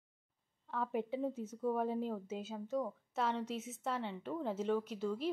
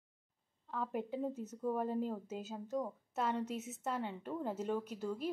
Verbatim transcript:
ఆ పెట్టెను తీసుకోవాలనే ఉద్దేశంతో తాను తీసిస్తానంటూ నదిలోకి దూకి